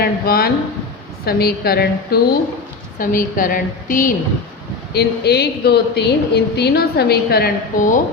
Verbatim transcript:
समीकरण वन, समीकरण टू, समीकरण तीन, इन एक दो तीन इन तीनों समीकरण को